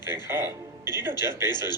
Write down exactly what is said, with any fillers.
Huh? Did you know Jeff Bezos